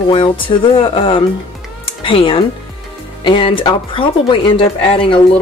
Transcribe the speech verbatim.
oil to the um, pan, and I'll probably end up adding a little